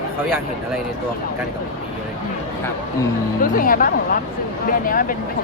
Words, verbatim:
เขาอยากเห็นอะไรในตัวของกันกับผมเลยครับรู้สึกไงบ้างของรอบเดือนนี้มันเป็น